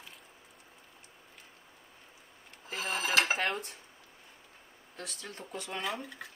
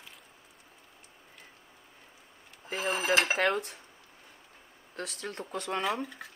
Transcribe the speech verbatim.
ይሄው እንደምታዩት ስቲል ትኩስ ሆኗል።